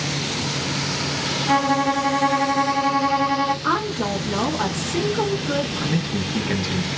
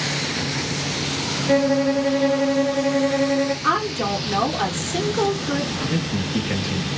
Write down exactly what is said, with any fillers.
I don't know a single good... Nikki, he continued,